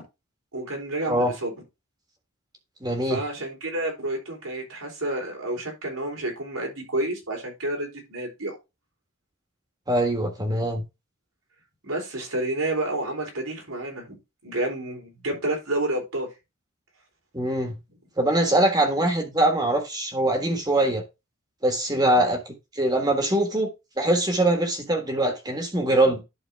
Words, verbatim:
وكان راجع من اه الإصابة. جميل. فعشان كده برايتون كانت حاسة أو شاكة إن هو مش هيكون مأدي كويس، فعشان كده رضيت إن هي تبيعه. ايوه تمام. بس اشتريناه بقى وعمل تاريخ معانا، جاب جاب تلاتة دوري أبطال. امم طب انا اسالك عن واحد بقى، ما اعرفش هو قديم شويه، بس بقى كنت لما بشوفه بحسه شبه بيرسي تاو دلوقتي، كان اسمه جيرالدو.